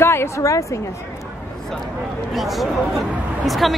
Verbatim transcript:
Guy is harassing us. He's coming.